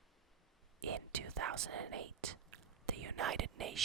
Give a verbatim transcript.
In two thousand eight, the United Nations